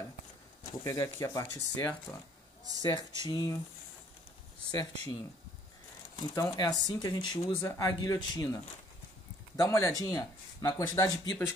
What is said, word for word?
Vou pegar aqui a parte certa, ó, certinho, certinho. Então é assim que a gente usa a guilhotina. Dá uma olhadinha na quantidade de pipas